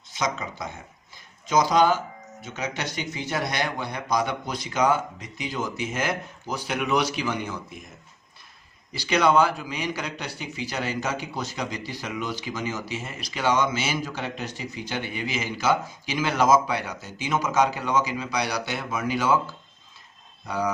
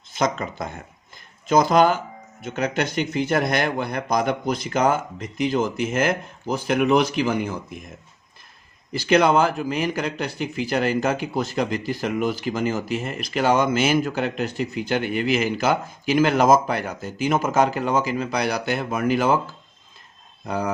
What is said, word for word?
Slug करता है। चौथा जो करेक्टरिस्टिक फीचर है वह है पादप कोशिका भित्ति जो होती है वो सेलुलोज की बनी होती है। इसके अलावा जो मेन करेक्टरिस्टिक फीचर है इनका कि कोशिका भित्ति सेलुलोज की बनी होती है। इसके अलावा मेन जो करेक्टरिस्टिक फीचर ये भी है इनका कि इनमें लवक पाए जाते हैं। तीनों प्रकार के लवक इनमें पाए जाते हैं, वर्णी लवक,